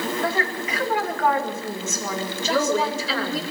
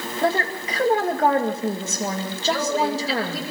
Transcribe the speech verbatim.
Mother, come around the garden with me this morning, just one time.